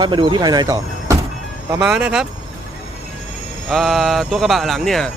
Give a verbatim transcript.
มาดูที่ภายในต่อต่อมานะครับตัวกระบะหลังเนี่ย